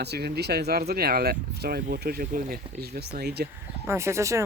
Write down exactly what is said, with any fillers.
Znaczy dzisiaj za bardzo nie, ale wczoraj było czuć ogólnie, iż wiosna idzie. No się cieszymy.